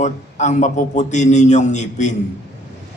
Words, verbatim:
ang mapuputi ninyong ngipin.